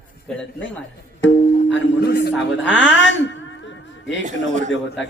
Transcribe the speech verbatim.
कळत नाही मला. आणि म्हणून सावधान. एक नवरदेव होता